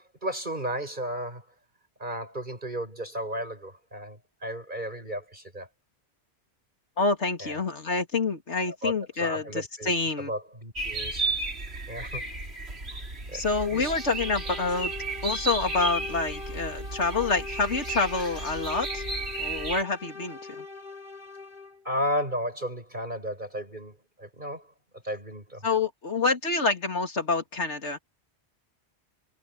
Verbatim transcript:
It was so nice uh, uh, talking to you just a while ago. Uh, I I really appreciate that. Oh, thank Yeah, you. I think I about the think uh, travel the and places, same. about beaches. Yeah, So we were talking about also about like uh, travel. Like, have you traveled a lot? Or where have you been to? ah, no, it's only Canada that I've been. I, no, that I've been to. So, what do you like the most about Canada?